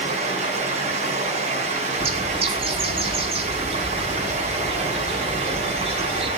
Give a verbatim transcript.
(no speech)